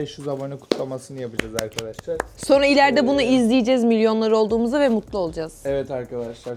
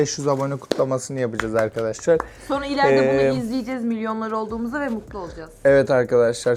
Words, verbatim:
beş yüz abone kutlamasını yapacağız arkadaşlar. Sonra ileride ee, bunu izleyeceğiz, milyonlar olduğumuzda ve mutlu olacağız. Evet arkadaşlar.